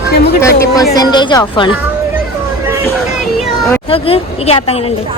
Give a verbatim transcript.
Thirty percentage ഓഫാണ്. നോക്ക് ഈ ഗ്യാപ്പ് എങ്ങനെയുണ്ട്.